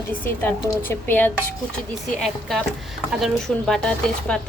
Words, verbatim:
দিছি, তারপর হচ্ছে পেঁয়াজ কুচি দিছি এক কাপ, আদা রসুন বাটা, তেজপাতা